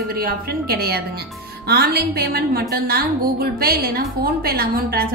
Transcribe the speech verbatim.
Delivery option கிடையாதுங்க. Online payment மட்டும் தான். கூகுள் பே இல்லனா ஃபோன் பேல அமௌண்ட் ட்ரான்ஸ்ஃபர்